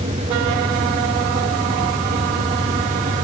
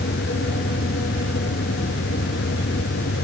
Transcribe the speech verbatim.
(no speech)